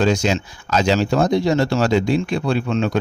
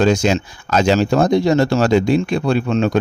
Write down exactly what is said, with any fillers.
করেছেন। আজ আমি তোমাদের জন্য তোমাদের দিনকে পরিপূর্ণ করে